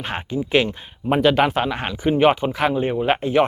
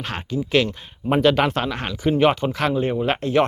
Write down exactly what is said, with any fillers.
หากินเก่งมันจะดันสารอาหารขึ้นยอดค่อนข้างเร็วและไอยอด